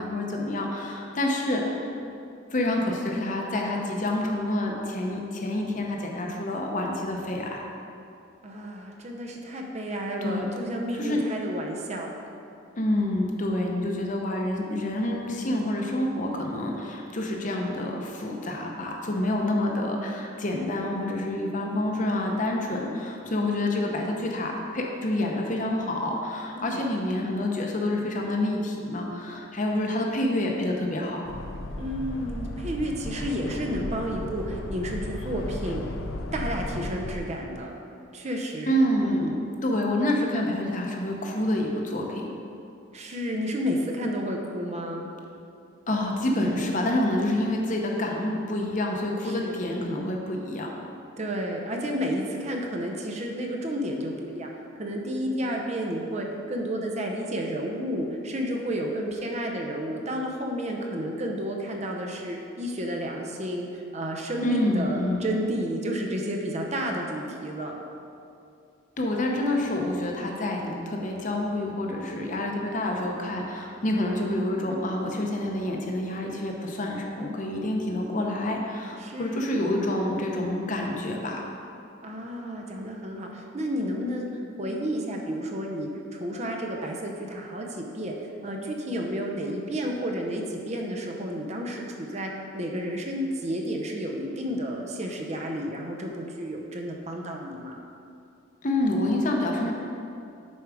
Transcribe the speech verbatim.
或者怎么样。但是非常可惜的是，他在他即将出生的前一前一天，他检查出了晚期的肺癌。啊，真的是太悲哀了，就像对，命就是运开的玩笑。嗯，对，你就觉得哇，人人性或者生活可能就是这样的复杂吧，就没有那么的简单或者是一帆风顺啊、单纯。所以我觉得这个白色巨塔配就是演得非常好，而且里面很多角色都是非常的立体嘛，还有就是它的配乐也配得特别好。嗯，配乐其实也是能帮一部影视剧作品大大提升质感的，确实。嗯，对，我那时看白色巨塔是会哭的一部作品。是，你是每次看都会哭吗？哦，基本是吧，但是可能就是因为自己的感悟不一样，所以哭的点可能会不一样。对，而且每一次看可能其实那个重点就不一样，可能第一、第二遍你会更多的在理解人物，甚至会有更偏爱的人物，到了后面可能更多看到的是医学的良心，呃，生命的嗯，真谛，就是这些比较大的主题了。对，但真的是我觉得他在你特别焦虑或者是压力特别大的时候看，你可能就会有一种啊，我其实现在的眼前的压力其实也不算什么，我可以一定挺得过来，或者就是是。有一种这种感觉吧。啊，讲得很好。那你能不能回忆一下，比如说你重刷这个白色巨塔好几遍，呃，具体有没有哪一遍或者哪几遍的时候，你当时处在哪个人生节点是有一定的现实压力，然后这部剧有真的帮到你吗？嗯，我印象比较深